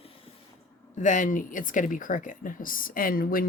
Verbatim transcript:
then it's going to be crooked. And when